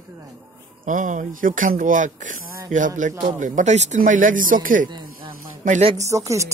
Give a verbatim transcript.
Oh, you can't walk. You have leg problem. But I still, my legs is okay. My legs is okay.